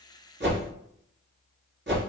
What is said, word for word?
(no speech)